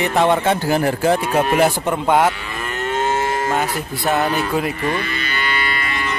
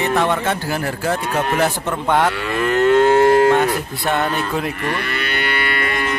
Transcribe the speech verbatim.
Ditawarkan dengan harga tiga belas seperempat. Masih bisa nego-nego.